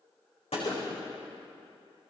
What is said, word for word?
(no speech)